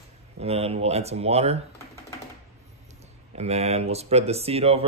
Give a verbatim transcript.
And then we'll add some water. And then we'll spread the seed over.